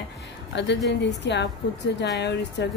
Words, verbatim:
other than this कि आप खुद से जाएं और इस तरह